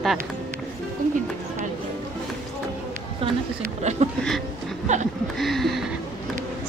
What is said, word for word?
Ta. Kung hindi mahal. Ito na sa sentral.